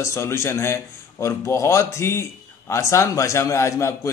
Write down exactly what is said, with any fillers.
solution है और बहुत ही आसान भाषा में आज मैं आपको